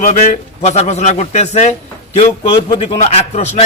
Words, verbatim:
ভাবে প্রচার প্রচারণা করতেছে, কেউ কেউ প্রতি কোনো আক্রোশ নাই।